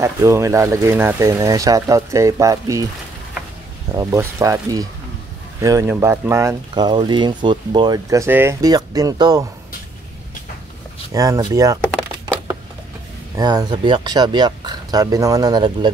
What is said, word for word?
At yung ilalagay natin, eh, shoutout kay Papi, uh, Boss Papi. Yun, yung Batman, cowling, footboard. Kasi, biyak din to. Yan, nabiyak. Yan, sa biyak siya, biyak. Sabi ng ano, nalaglag.